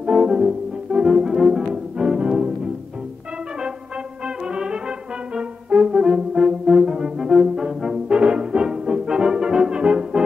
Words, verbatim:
(no speech)